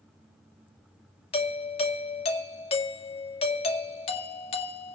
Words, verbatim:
(no speech)